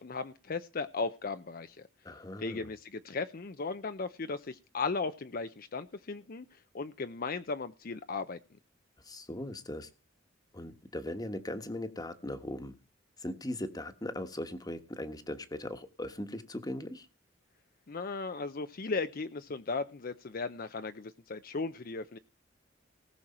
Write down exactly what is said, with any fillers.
und haben feste Aufgabenbereiche. Aha. Regelmäßige Treffen sorgen dann dafür, dass sich alle auf dem gleichen Stand befinden und gemeinsam am Ziel arbeiten. Ach, so ist das. Und da werden ja eine ganze Menge Daten erhoben. Sind diese Daten aus solchen Projekten eigentlich dann später auch öffentlich zugänglich? Na, also viele Ergebnisse und Datensätze werden nach einer gewissen Zeit schon für die Öffentlichkeit